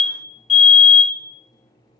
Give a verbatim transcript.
(no speech)